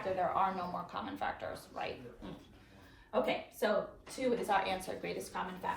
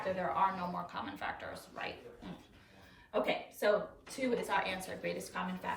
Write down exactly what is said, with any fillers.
There are no more common factors, right? Okay, so two is our answer, greatest common factor.